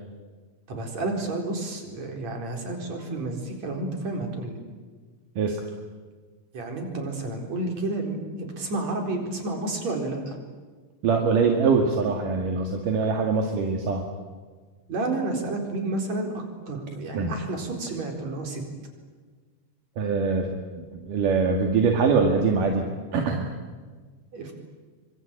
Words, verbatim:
طب هاسألك سؤال بُص، يعني هاسألك سؤال في المزيكا لو أنت فاهم هتقول لي. اسأل. يعني أنت مثلًا قُل لي كده م بتسمع عربي، بتسمع مصري والّا لأ؟ لأ قليل أوي بصراحة، يعني لو سألتني أي حاجة مصري صعب. لا، لا، أنا هاسألك مين مثلًا أكتر يعني إمم. أحلى صوت سمعته اللي هو سِت؟ آآ ف ال في الجيل الحالي والّا القديم عادي؟ اف